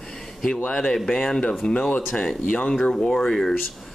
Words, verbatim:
He led a band of militant, younger warriors